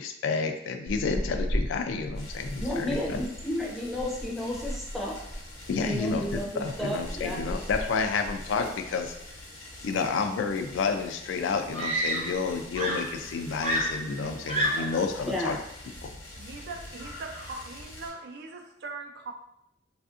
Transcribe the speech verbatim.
respect, and he's an intelligent guy. You know what I'm saying? He's No, he very is. intelligent. He knows he knows his stuff. Yeah, You he know, knows he his knows his stuff. You know what I'm stuff. saying? Yeah. You know, that's why I have him talk because you know I'm very blunt and straight out. You know what I'm saying? He'll he'll make it seem nice, and you know what I'm saying. And he knows how to talk Yeah. to people. He's a he's a cal- he's not he's a stern, cal-